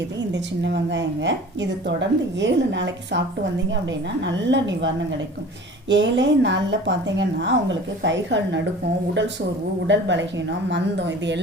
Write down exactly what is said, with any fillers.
இது இந்த சின்ன வெங்காயங்க. இது தொடர்ந்து ஏழு நாளைக்கு சாப்பிட்டு வந்தீங்க அப்படின்னா நல்ல நிவாரணம் கிடைக்கும். ஏழே நாளில் பார்த்தீங்கன்னா உங்களுக்கு கைகால் நடுக்கம், உடல் சோர்வு, உடல் பலகீனம், மந்தம் இது